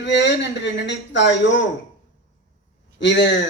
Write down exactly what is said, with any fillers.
என்று நினைத்தாயோ? இது